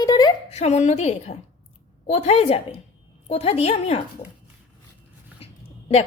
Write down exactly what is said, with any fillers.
মিটারের সমোন্নতি রেখা কোথায় যাবে, কোথা দিয়ে আমি আঁকবো। দেখো